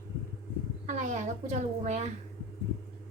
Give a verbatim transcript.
อะไรอ่ะแล้วกูจะรู้ไหมอ่ะ